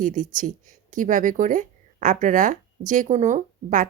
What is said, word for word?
দিচ্ছি কিভাবে করে আপনারা যে কোনো বাটি